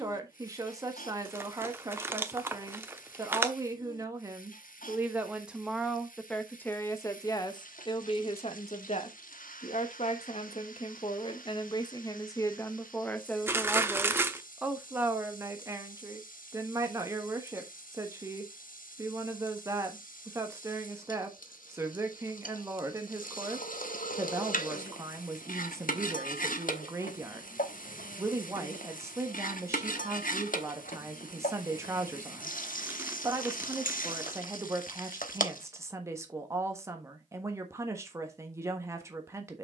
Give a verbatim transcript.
short, he shows such signs of a heart crushed by suffering that all we who know him believe that when tomorrow the fair Quiteria says yes, it will be his sentence of death. The archwag Samson came forward, and embracing him as he had done before, said with a loud voice, "O flower of knight-errantry, then might not your worship," said she, "be one of those that, without stirring a step, serve their king and lord in his court?" Cabell's worst crime was eating some blueberries that grew in the graveyard. Willie White had slid down the sheep house roof a lot of times with his Sunday trousers on. But I was punished for it, so I had to wear patched pants to Sunday school all summer, and when you're punished for a thing, you don't have to repent of it.